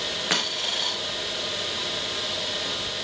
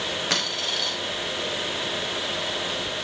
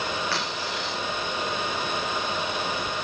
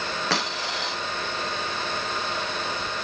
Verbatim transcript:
(no speech)